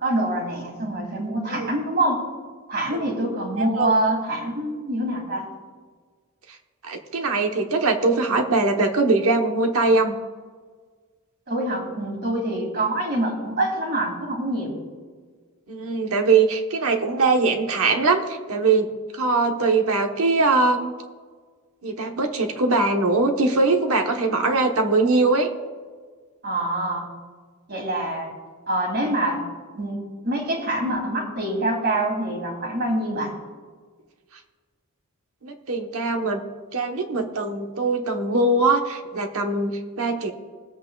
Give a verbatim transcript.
Có đồ rồi nè, xong rồi phải mua thảm đúng không? Thảm thì tôi cần Xác mua luôn. thảm như thế nào ta? À, cái này thì chắc là tôi phải hỏi bà là bà có bị ra mồ hôi tay không? Tôi học ừ, tôi thì có nhưng mà cũng ít lắm mà cũng không có nhiều. Ừm, tại vì cái này cũng đa dạng thảm lắm. Tại vì kho, tùy vào cái ờ, gì ta budget của bà nữa, chi phí của bà có thể bỏ ra tầm bao nhiêu ấy. Ờ, vậy là ờ, nếu mà ừ, mấy cái thảm mà mắc tiền cao cao thì là khoảng bao nhiêu bà? Mấy tiền cao mà cao nhất mà từng tôi từng mua á, là tầm ba triệu